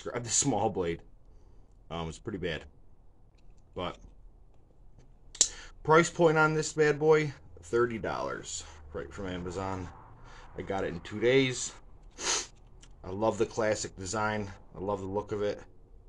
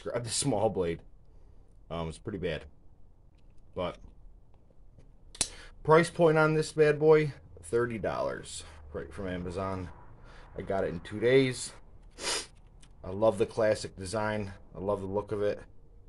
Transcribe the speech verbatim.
grab the small blade. Um, it's pretty bad. But price point on this bad boy, thirty dollars, right from Amazon. I got it in two days. I love the classic design. I love the look of it.